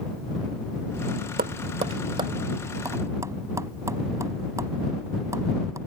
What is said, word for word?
(no speech)